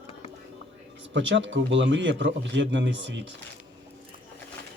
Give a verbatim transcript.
Спочатку була мрія про об'єднаний світ.